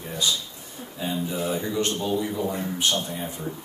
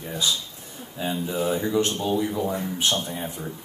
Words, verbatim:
Yes. And uh, here goes the boll weevil and something after it.